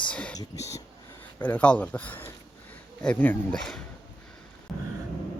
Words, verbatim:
Böyle kaldırdık. Evin önünde.